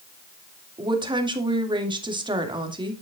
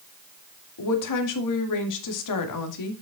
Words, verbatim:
What time shall we arrange to start, Auntie?